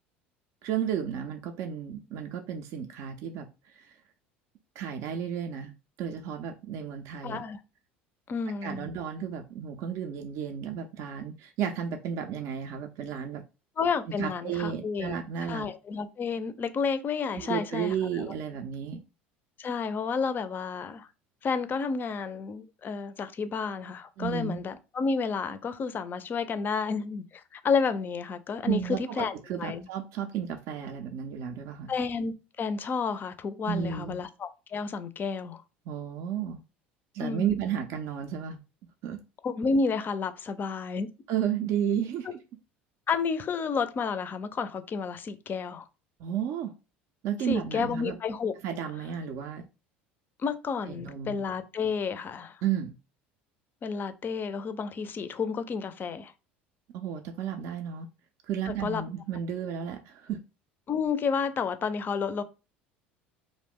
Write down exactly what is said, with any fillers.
เครื่องดื่มนะ มันก็เป็น มันก็เป็นสินค้าที่แบบ ขายได้เรื่อย ๆ นะ โดยเฉพาะแบบในเมืองไทคย่ะ อะ อือากาศม ร้อน ๆ คือแบบ โอ้โฮ เครื่องดื่มเย็น ๆ แล้วแบบร้าน อยากทำแบบเป็นแบบยังไงอะคะ? แบบเป็นร้านแบบ ก็อยากเป็นคาเฟ เป็นร้านคาเฟ น่าใชร่ ัก ๆ เป็นคาเฟเล็ก ๆ ไม่ใหญ่ ใชเบ่ เกอๆ ค่ะ รี แบบวอ่า ะไรแบบนี้ ใช่ เพราะว่าเราแบบว่า แฟนก็ทำงาน เอ่อ จากที่บ้านค่ะ ก็เลอือฮึ ยเหมือนแบบก็มีเวลา ก็คือสามารถช่วยกันได้ อะไรแบบนี้ค่ะ ก็ออัืนนี้ม คือที่ แล้แวปกติคพลน ือไวแ้ บบชอบ ชอบกินกาแฟ อะไรแบบนั้นอยู่แล้วด้วยเปล่าคแฟะ? น แฟนชอบค่ะ ทุกอวืันเลยค่ะ วันม ละ สอง แก้ว สาม แก้ว อ๋อ แตอ่ืไม่มีปัญม หาการนอนใช่เปล่า? โอ้ ไม่มีเลยค่ะ หลับสบาย เออ ดี อันนี้คือลดมาแล้วนะคะ เมื่อก่อนเขากินวันละ สี่ แก้ว โอ้โฮ แล้วกินสี่ แบบไแหนก้ว บาคงะ? ทีแบบไป หก กาแฟดำไหมอะ หรือว่า เมื่อก่อใสน่นม? เป็นลาเตค่ะ อืม เป็นลาเต ก็คือบางที สี่ ทุ่มก็กินกาแฟ โอ้โฮ แต่ก็หลับได้เนาะ คือแรต่่างกา็ยมัน หลับได้ มันดื้อไปแล้วแหละ อืม คิดว่า แต่ว่าตอนนี้เขาลดลง